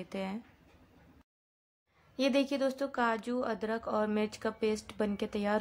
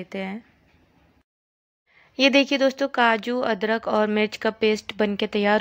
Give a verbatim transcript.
लेते हैं। ये देखिए दोस्तों, काजू, अदरक और मिर्च का पेस्ट बनके तैयार